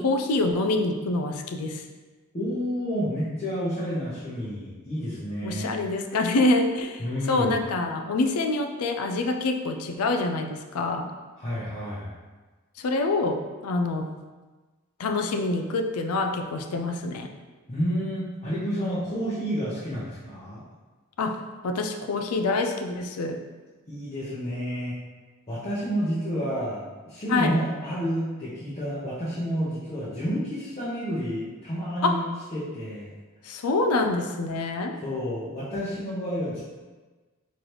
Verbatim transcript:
コーヒーを飲みに行くのは好きです。おお、めっちゃおしゃれな趣味、いいですおしゃね。れですかね。そう、なんうん。かお店によって味が結構違うじゃないですか。はいはい。それをあの、楽しみに行くっていうのは結構してますね。うーん、アリクイさんはコーヒーが好きなんですか？あ、私コーヒー大好きです。いいですね。私も実は趣味はい。があるって聞いた私も実は純喫茶巡りたまにあ、してて、そうなんですね。そう、私の場合は